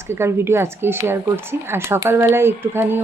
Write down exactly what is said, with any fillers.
আজকেকার video আজকেই share করছি। আর সকালবেলায় একটুখানি